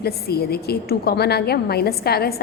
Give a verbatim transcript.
Plus सी है। देखिए two common आ गया, माइनस का आ गया